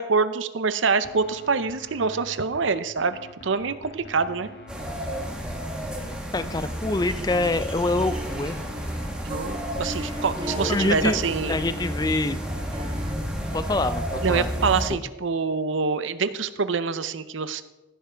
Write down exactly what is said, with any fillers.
acordos comerciais com outros países que não sancionam eles, sabe? Tipo, tudo é meio complicado, né? É, cara, política é, é loucura. Assim, se você tivesse assim... A gente vê... Pode falar, mano. Pode não, falar. Eu ia falar assim, tipo... Dentre os problemas, assim, que você...